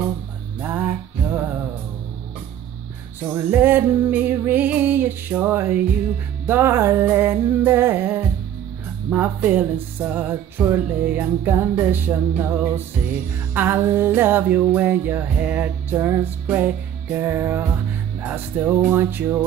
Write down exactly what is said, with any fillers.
might not know. So let me reassure you, darling, that my feelings are truly unconditional. See, I love you when your hair turns gray, girl. I still want you